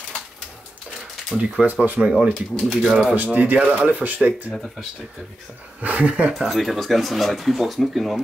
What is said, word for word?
Und die Quest-Bars schmecken auch nicht. Die guten Riegel ja, hat er versteckt. Die, die hat er alle versteckt. Die hat er versteckt, der Wichser. Also ich habe das Ganze in einer Kühlbox mitgenommen.